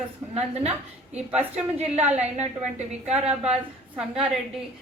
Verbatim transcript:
ఉన్నందున ఈ పశ్చిమ జిల్లాలైనటువంటి వికారాబాద్, సంగారెడ్డి,